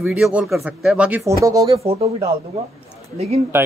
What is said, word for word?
video call कर सकते हैं, बाकी फोटो कहोगे फोटो भी डाल दूंगा, लेकिन